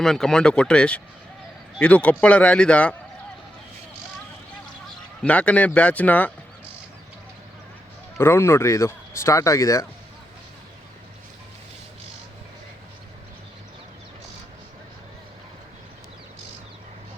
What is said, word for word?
Man commando Kotresh. ಇದು ಕೊಪ್ಪಳ ರ್ಯಾಲಿದ ನಾಲ್ಕನೇ ಬ್ಯಾಚ್ನ round ನೋಡ್ರಿ. ಇದು ಸ್ಟಾರ್ಟ್ ಆಗಿದೆ.